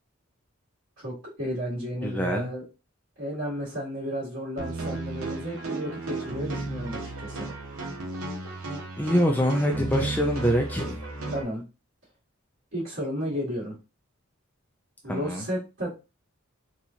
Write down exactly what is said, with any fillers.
Çok eğleneceğini Güzel. veya eğlenmesen de biraz zorlansan da böyle zevkli bir vakit geçireceğini düşünüyorum açıkçası. İyi o zaman hadi başlayalım direkt. Tamam. İlk sorumla geliyorum. Tamam. Rosetta